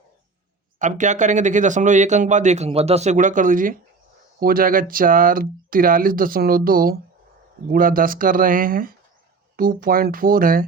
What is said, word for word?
अब क्या करेंगे, देखिए दशमलव एक अंक बाद एक अंक बाद दस से गुणा कर दीजिए, हो जाएगा चार तिरालीस दशमलव दो गुणा दस कर रहे हैं, टू पॉइंट फोर है